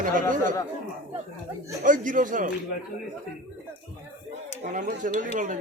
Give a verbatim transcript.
ওই zero sir আমার চ্যানেলই ভালো